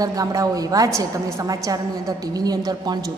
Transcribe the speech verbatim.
ગામડાઓ એવા છે, તમે સમાચારની અંદર ટીવીની અંદર પણ જો